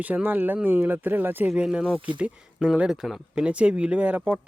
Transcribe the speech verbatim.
പക്ഷേ നല്ല നീളത്തിലുള്ള ചെവി തന്നെ നോക്കിയിട്ട് നിങ്ങൾ എടുക്കണം. പിന്നെ ചെവിയിൽ വേറെ പൊട്ട